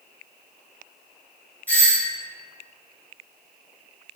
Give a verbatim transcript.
(no speech)